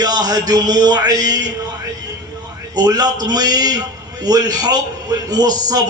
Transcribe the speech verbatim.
ياها دموعي ولطمي والحب والصبر.